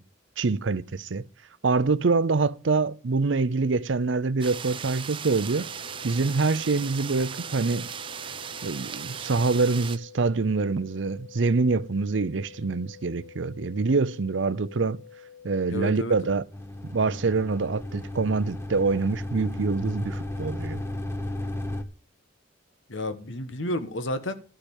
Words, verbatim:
çim kalitesi. Arda Turan da hatta bununla ilgili geçenlerde bir röportajda söylüyor. Bizim her şeyimizi bırakıp hani sahalarımızı, stadyumlarımızı, zemin yapımızı iyileştirmemiz gerekiyor diye. Biliyorsundur Arda Turan e, Evet, La evet. Liga'da, Barcelona'da, Atletico Madrid'de oynamış büyük yıldız bir futbolcu. Ya bil- bilmiyorum, o zaten